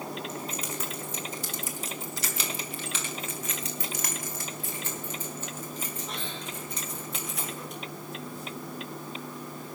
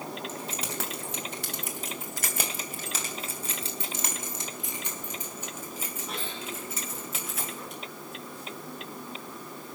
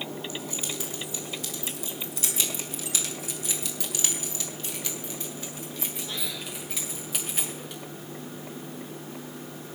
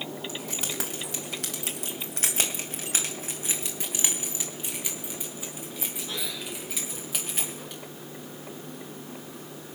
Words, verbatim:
(no speech)